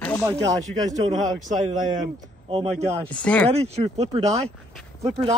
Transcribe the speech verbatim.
Oh my gosh, you guys don't know how excited I am. Oh my gosh. Ready? Should we flip or die? Flip or die?